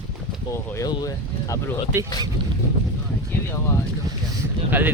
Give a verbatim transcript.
ઓહો એવું હે આબરૂ હતી કેવી હવા